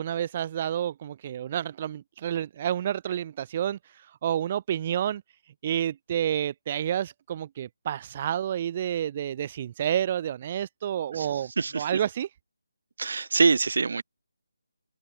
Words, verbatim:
¿Una vez has dado como que una retromin rel eh, una retroalimentación o una opinión y te te hayas como que pasado ahí de de de sincero, de honesto o o algo así? Sí, sí, sí, muy